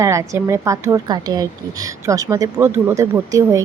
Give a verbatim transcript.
আর আছে মানে পাথর কাটে আর কি, চশমাতে পুরো ধুলোতে ভর্তি হয়ে